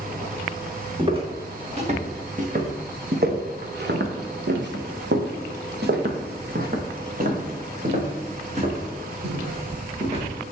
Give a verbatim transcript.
(no speech)